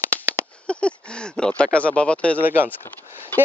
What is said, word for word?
No taka zabawa to jest elegancka. Nie,